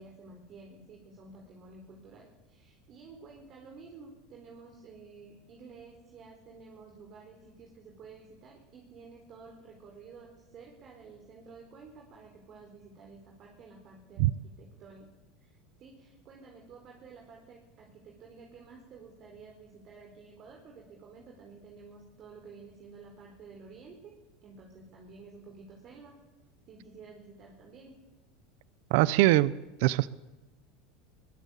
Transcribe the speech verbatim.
se mantiene, ¿sí? Que son patrimonio cultural. Y en Cuenca lo mismo, tenemos eh, iglesias, tenemos lugares, sitios que se puede visitar y tiene todo el recorrido cerca del centro de Cuenca para que puedas visitar esta parte, la parte arquitectónica. ¿Sí? Cuéntame tú, aparte de la parte arquitectónica, ¿qué más te gustaría visitar aquí en Ecuador? Porque te comento, también tenemos todo lo que viene siendo la parte del oriente, entonces también es un poquito selva, si quisieras visitar también. Ah, sí, eso es.